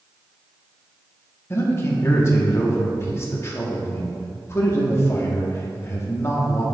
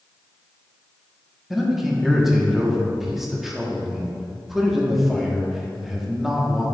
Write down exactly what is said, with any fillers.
And I became irritated over a piece that troubled me, put it in the fire, and have not walked